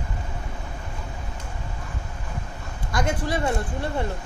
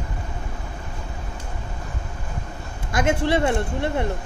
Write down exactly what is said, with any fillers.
আগে চুলে ফেলো চুলে ফেলো